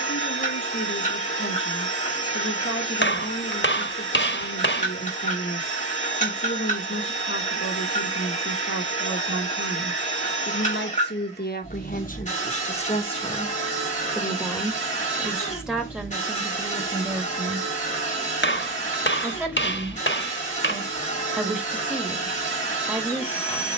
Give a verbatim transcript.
Contemporary treaties with attention, it required to them only reflexive diplomacy and friendliness, concealing as much as possible the sentiments he felt towards Montcalm, that he might soothe the apprehensions which distressed her. But Madame, and she stopped under something more from Dauphin. I sent for you, said, I wish to see you. I have news to tell you.